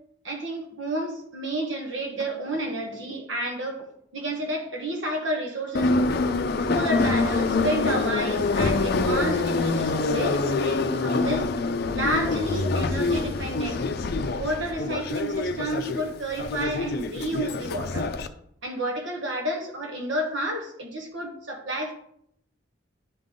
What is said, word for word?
I think homes may generate their own energy, and uh, we can say that recycle resources too. Solar panels, wind turbines, and advanced energy storage systems. In this largely energy dependent, water recycling systems could purify and reuse the water. And vertical gardens or indoor farms, it just could supply